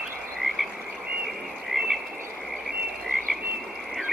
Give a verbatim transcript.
(no speech)